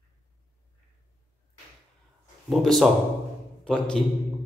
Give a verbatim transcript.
Bom, pessoal, tô aqui